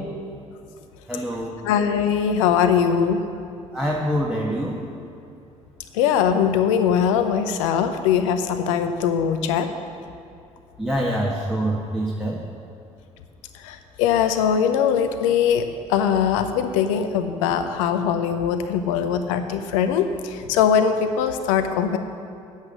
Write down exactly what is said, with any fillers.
Hello, Hi, how are you? I am good and you? Yeah, I'm doing well myself. Do you have some time to chat? Yeah, yeah, sure, please tell. Yeah, so you know, lately uh, I've been thinking about how Hollywood and Bollywood are different. So when people start comparing